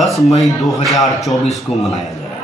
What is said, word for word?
दस मई दो हज़ार चौबीस को मनाया जाए।